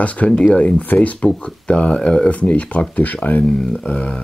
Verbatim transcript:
Das könnt ihr in Facebook, da eröffne ich praktisch ein, äh,